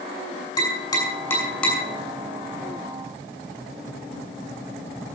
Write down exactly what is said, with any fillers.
(no speech)